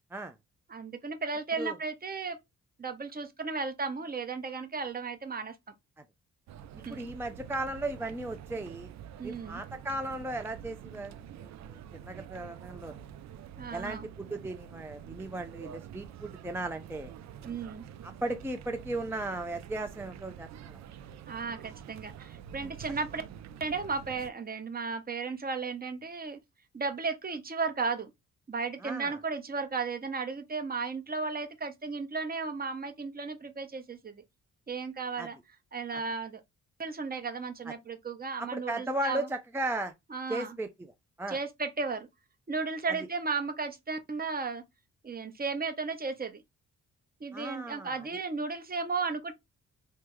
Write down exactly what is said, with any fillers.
ఆ! అందుకని పిల్లలతో ఇప్పుడు ఎళ్ళినప్పుడైతే డబ్బులు చూసుకొని వెళ్తాము. లేదంటే గనక ఎళ్ళడం అయితే మానేస్తాం. అది. ఇప్పుడు ఈ మధ్య కాలంలో ఇవన్నీ వచ్చాయి. మీ హ్మ్. పాత కాలంలో ఎలా చేసేవారు? మీ చిన్నతనంలోని ఆ! ఎలాంటి ఫుడ్ తినేవా తినేవాళ్ళు? ఇలా స్ట్రీట్ ఫుడ్ తినాలంటే హ్మ్. అప్పటికి, ఇప్పటికి ఉన్న వ్యత్యాసం ఏమిటో చెప్పగలవా? ఆ! ఖచ్చితంగా. ఇప్పుడంటే చిన్నప్పుడేంటంటే మా పే అదేంటి మా పేరెంట్స్ వాళ్ళేంటంటే డబ్బులెక్కువ ఇచ్చేవారు కాదు. బయట తినడానికి ఆ! కూడా ఇచ్చేవారు కాదు. ఏదైనా అడిగితే మా ఇంట్లో వాళ్ళైతే ఖచ్చితంగా ఇంట్లోనే మా అమ్మయితే ఇంట్లోనే ప్రిపేర్ చేసేసేది. ఏం కావాలా అది. ఇలా అది. అది నూడిల్స్ ఉండేయి కదా! మన అది. చిన్నప్పుడు ఎక్కువగా అమ్మ అప్పుడు నూడిల్స్ పెద్దవాళ్ళు కావా చక్కగా ఆ! చేసి పెట్టేవారు. ఆ! చేసి పెట్టేవారు. నూడిల్స్ అది. అడిగితే మా అమ్మ ఖచ్చితంగా ఇదేంటి సేమియాతోనే చేసేది. ఆ! ఇది అంటే అది అది. నూడిల్స్ ఏమో అనుకుంటే